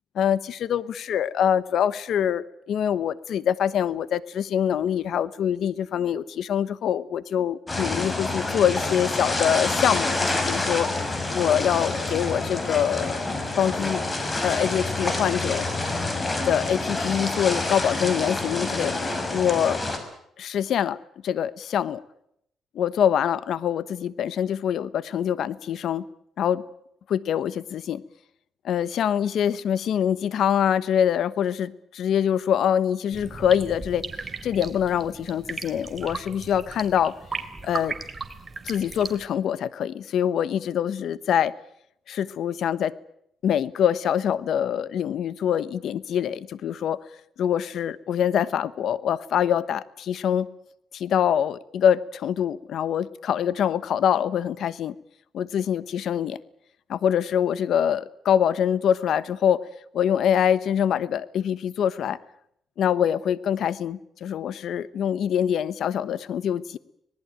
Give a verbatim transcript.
呃，其实都不是，呃，主要是因为我自己在发现我在执行能力，还有注意力这方面有提升之后，我就努力会去做一些小的项目，比如说我要给我这个双低呃 A D H D 患者的 A P P 做一个高保真原型之类的，我实现了这个项目，我做完了，然后我自己本身就是会有一个成就感的提升，然后会给我一些自信。呃，像一些什么心灵鸡汤啊之类的，或者是直接就是说，哦，你其实是可以的之类，这点不能让我提升自信，我是必须要看到，呃，自己做出成果才可以。所以我一直都是在试图想在每一个小小的领域做一点积累。就比如说，如果是我现在在法国，我法语要打提升提到一个程度，然后我考了一个证，我考到了，我会很开心，我自信就提升一点。然后或者是我这个高保真做出来之后，我用 A I 真正把这个 A P P 做出来，那我也会更开心，就是我是用一点点小小的成就积